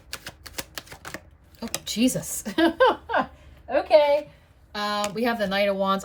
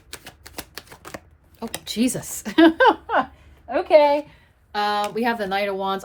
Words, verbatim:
Oh, Jesus. Okay. Uh, we have the Knight of Wands.